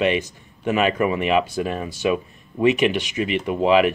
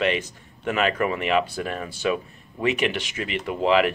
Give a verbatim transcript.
space, the nichrome on the opposite end. So we can distribute the wattage